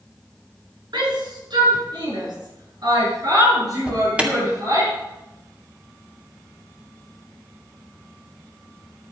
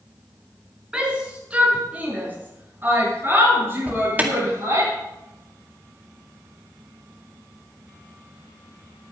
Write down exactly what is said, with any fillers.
Mister Penis, I found you a good fight.